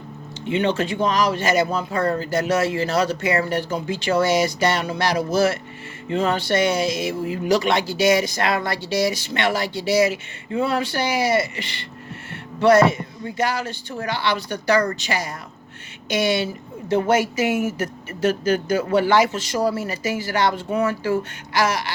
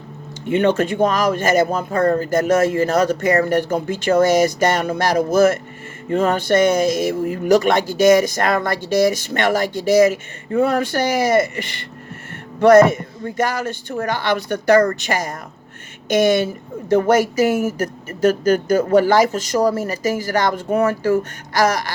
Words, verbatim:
You know, because you're going to always have that one parent that love you and the other parent that's going to beat your ass down no matter what. You know what I'm saying? It, you look like your daddy, sound like your daddy, smell like your daddy. You know what I'm saying? But regardless to it, I was the third child. And the way things, the, the, the, the what life was showing me and the things that I was going through, uh,